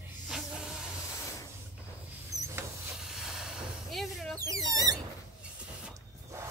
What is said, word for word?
Yfir er okkar hluta.